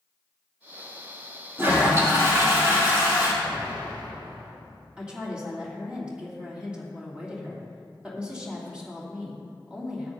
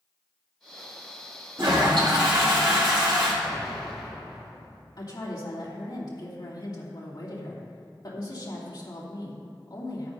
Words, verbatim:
I tried as I let her in to give her a hint of what awaited her, but Missus Shadd forestalled me, only